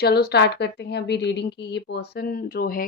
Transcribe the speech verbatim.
चलो स्टार्ट करते हैं अभी रीडिंग की। ये पर्सन जो है